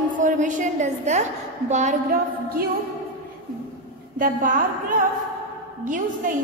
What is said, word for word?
information does the bar graph give? The bar graph gives the